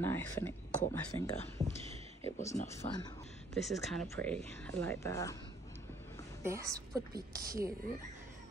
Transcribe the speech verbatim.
knife and it caught my finger. It was not fun. This is kind of pretty. I like that. This would be cute